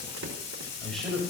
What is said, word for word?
I should have